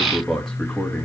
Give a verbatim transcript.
Toolbox recording.